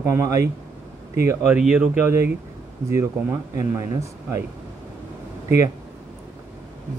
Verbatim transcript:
Comma आई, ठीक है, और ये रो क्या हो जाएगी जीरो कॉमा एन माइनस आई, ठीक है।